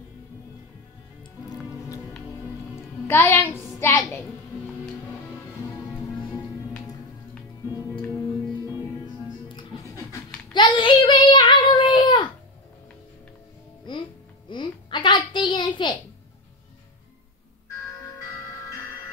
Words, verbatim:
Guy, I'm standing. Just leave me out of here! Hmm? Hmm? I can't see anything.